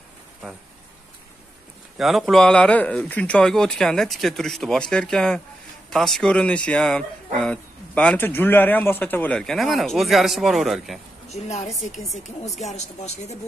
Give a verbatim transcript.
Mana. Ya'ni quloqlari uchinchi oyga o'tganda tikka turishni boshlar ekan. Tashqi ko'rinishi ham, menimcha junlari ham boshqacha bo'lar ekan, mana o'zgarishi boraverar ekan. Junlari sekin-sekin o'zgarishni boshlaydi.